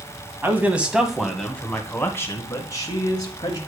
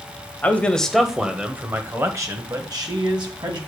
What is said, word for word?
I was going to stuff one of them for my collection, but she is prejudice.